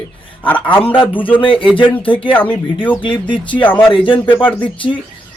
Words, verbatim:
আর আমরা দুজনে এজেন্ট থেকে আমি ভিডিও ক্লিপ দিচ্ছি, আমার এজেন্ট পেপার দিচ্ছি,